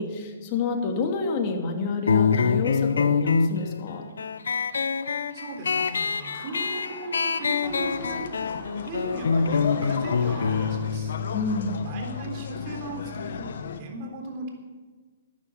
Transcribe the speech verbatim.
その後どのようにマニュアルや対応策を見直すんですか？そうですね。組み物の組み立てを進めたり、手入れはリフォームについてお話します。うん。毎回修正が多くて、現場ごとの